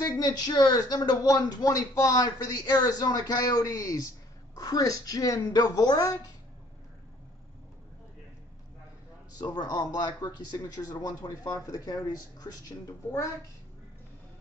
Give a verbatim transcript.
Signatures, number to one twenty-five for the Arizona Coyotes, Christian Dvorak. Silver on black rookie signatures at a one twenty-five for the Coyotes, Christian Dvorak.